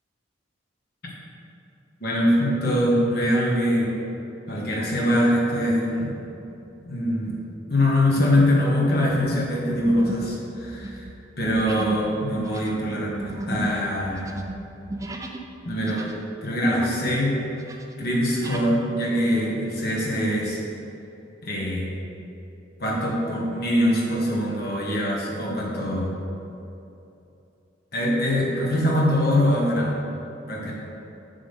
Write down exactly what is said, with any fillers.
Bueno, justo es algo que cualquiera sepa, este, mm, uno no usualmente no busca la definición de este tipo de cosas, pero me puedo ir por la respuesta número, creo que era la C, Crib Score, ya que el C S es eh, cuántos por millions por segundo llevas o cuánto eh, eh, refleja cuánto oro vas ganando, prácticamente.